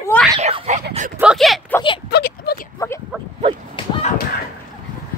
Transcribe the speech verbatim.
What? Book it, book it, book it, book it, book it, book it, book it.